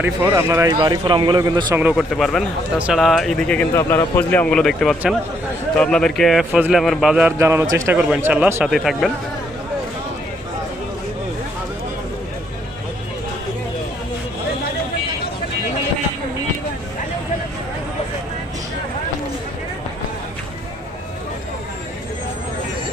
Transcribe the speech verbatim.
বাড়ি ফোর, আপনারা এই বাড়ি ফোর আমগুলো কিন্তু সংগ্রহ করতে পারবেন। তাছাড়া এইদিকে কিন্তু আপনারা ফজলি আমগুলো দেখতে পাচ্ছেন। তো আপনাদেরকে ফজলি আমের বাজার জানানোর চেষ্টা করবো ইনশাল্লাহ, সাথেই থাকবেন।